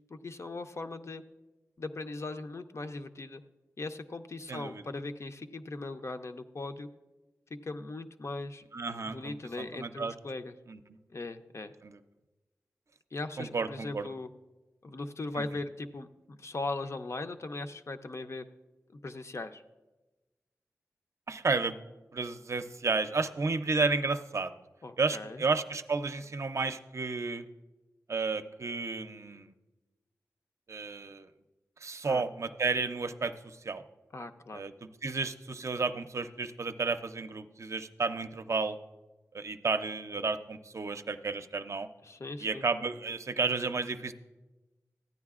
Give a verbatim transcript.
porque isso é uma forma de de aprendizagem muito mais divertida. E essa Sem competição dúvida. para ver quem fica em primeiro lugar, né, no pódio, fica muito mais Aham, bonita, competição né, também entre os traz. colegas. Uhum, É, é. sem dúvida. E achas que, por Concordo, concordo. exemplo, no futuro vai Hum. haver, tipo, só aulas online ou também achas que vai também haver presenciais? Acho que vai haver presenciais. Acho que um híbrido era engraçado. Eu Ok. acho, que- eu acho que as escolas ensinam mais que, ah, que, hum, eh, que Ah, só matéria no aspecto social. ah, claro. Eh, tu precisas de socializar com pessoas, precisas de fazer tarefas em grupo, precisas de estar no intervalo eh, e estar eh, a dar-te com pessoas, quer queiras, quer não. Sim, E sim. acaba, eu sei que às vezes é mais difícil